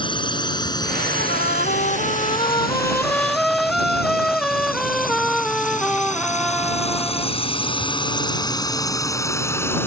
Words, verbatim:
(no speech)